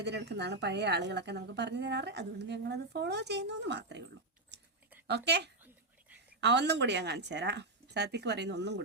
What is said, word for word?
ഇതിനെടുക്കുന്നതാണ് പഴയ ആളുകളൊക്കെ നമുക്ക് പറഞ്ഞു തരാറ്. അതുകൊണ്ട് ഞങ്ങളത് ഫോളോ ചെയ്യുന്നു എന്ന് മാത്രമേ ഉള്ളൂ. ഓക്കെ, ആ ഒന്നും കൂടി ഞാൻ കാണിച്ചു തരാം. സാത്വിക് പറയുന്നു ഒന്നും കൂടി